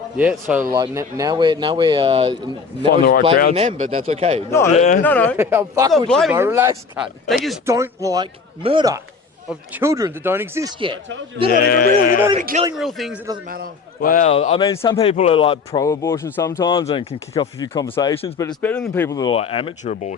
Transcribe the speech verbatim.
Yeah, so like now we're now we're uh, now we're right blaming crowds. them, but that's okay. No, yeah. no, no. I'm fucking with you, bro. Relax, cunt. They just don't like murder of children that don't exist yet. They're yeah. not even real. You're not even killing real things. It doesn't matter. Well, I mean, some people are like pro-abortion sometimes and can kick off a few conversations, but it's better than people that are like amateur abortion.